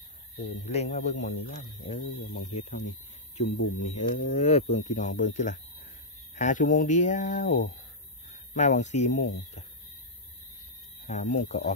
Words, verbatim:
เออเล่งมาเบิ้งมองนี้ว่าเออมองเฮ็ดเท่านี้จุ่มบุ่มนี่เออเบิ้งพี่น้องเบิ้งที่ละหาชั่วโมงเดียวมาวังสี่โมงจ้ะหาโมงก็ออก